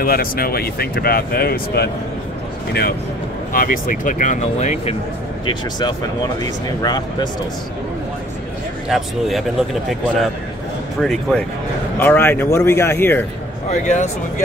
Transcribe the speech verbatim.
Let us know what you think about those, but you know, obviously click on the link and get yourself in one of these new Roth pistols. Absolutely. I've been looking to pick one up pretty quick. All right, now what do we got here? All right, guys, so we've got